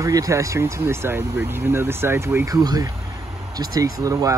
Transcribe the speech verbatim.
Don't forget to test strings from this side of the bridge, even though this side's way cooler. Just takes a little while.